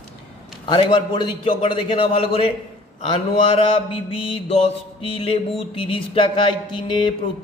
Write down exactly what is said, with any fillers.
আরেকবার পড়ে দিচ্ছি, অঙ্কটা দেখে নাও ভালো করে। আনোয়ারা বিবি দশটি লেবু তিরিশ টাকায় কিনে প্রতি